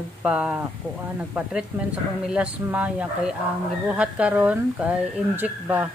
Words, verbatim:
pa kuan nagpa-treatment sa kong milasma ya kay ang gibuhat karon kay inject ba